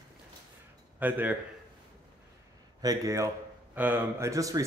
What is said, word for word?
Hi there. Hey, Gail. Um, I just received